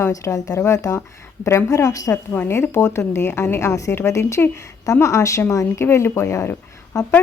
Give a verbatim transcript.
సంవత్సరాల తర్వాత బ్రహ్మరాక్షసత్వం అనేది పోతుంది అని ఆశీర్వదించి తమ ఆశ్రమానికి వెళ్ళిపోయారు. అప్పటి